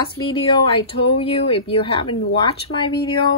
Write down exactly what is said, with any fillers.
Last video I told you, if you haven't watched my video,